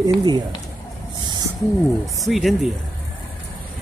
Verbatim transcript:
India. Ooh, freed India.